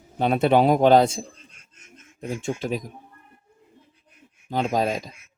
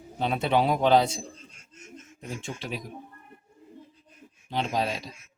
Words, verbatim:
ডানাতে রঙও করা আছে, দেখুন চোখটা দেখুন, নর পায়রা এটা।